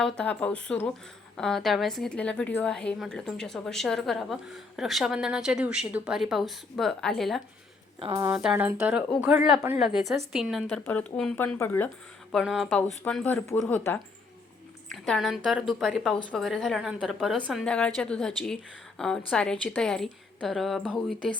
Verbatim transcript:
होता हा पाऊस सुरू त्यावेळेस घेतलेला व्हिडिओ आहे, म्हटलं तुमच्यासोबत शेअर करावं. रक्षाबंधनाच्या दिवशी दुपारी पाऊस ब आलेला, त्यानंतर उघडला पण लगेचच. तीन नंतर परत ऊन पण पडलं, पण पाऊस पण भरपूर होता. त्यानंतर दुपारी पाऊस वगैरे झाल्यानंतर परत संध्याकाळच्या दुधाची चाऱ्याची तयारी. तर भाऊ इथे